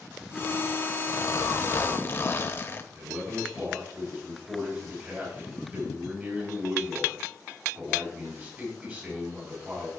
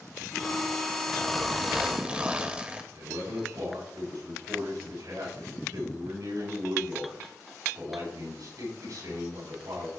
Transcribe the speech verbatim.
At eleven o'clock, it was reported to the captain that we were nearing the wood yard. The lightning was distinctly seen by the pilot